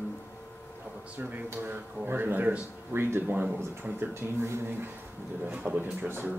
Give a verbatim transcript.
public survey work, or if there's... Reed did one, what was it, twenty thirteen, Reed, I think? We did a public interest survey.